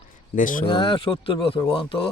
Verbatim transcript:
দেড়শো সত্তর বছর বলতো